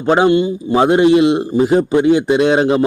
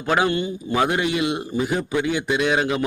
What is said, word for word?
படம் மதுரையில் மிகப்பெரிய திரையரங்கம்